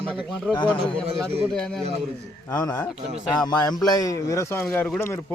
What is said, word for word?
అవునా? మా ఎంప్లాయీ వీరస్వామి గారు కూడా మీరు